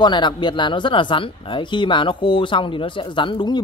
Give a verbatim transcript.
Con này đặc biệt là nó rất là rắn. Đấy, khi mà nó khô xong thì nó sẽ rắn đúng như